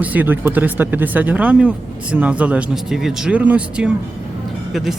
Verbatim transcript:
Усі йдуть по триста п'ятдесят грамів, ціна в залежності від жирності.